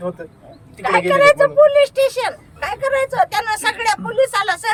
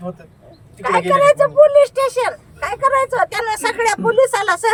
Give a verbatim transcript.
होतं काय करायचं पोलीस स्टेशन काय करायचं त्यांना सगळ्या पोलिसाला